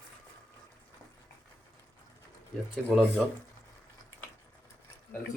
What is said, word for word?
হচ্ছে গোলাপ জল।